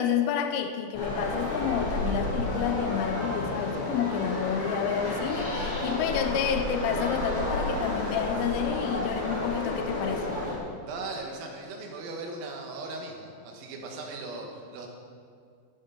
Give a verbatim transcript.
Entonces, ¿para qué? Que, que me pasen como también las películas de Marvel, ¿sabes? Como que las voy a ver al cine. Y pues yo te, te paso los datos para que también veas esa serie y llores un poquito. ¿Qué te parece? Dale, avisame. Yo también me voy a ver una ahora mismo. Así que pasame los... los